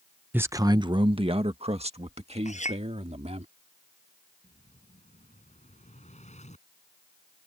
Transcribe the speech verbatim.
His kind roamed the outer crust with the cave bear and the mammoth.